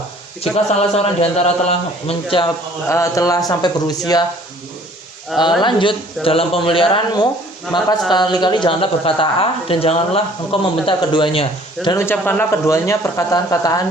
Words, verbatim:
Jika salah seorang di antara telah mencap, uh, telah sampai berusia uh, lanjut dalam pemeliharaanmu, maka sekali-kali janganlah berkata A dan janganlah engkau membentak keduanya, dan ucapkanlah keduanya perkataan-perkataan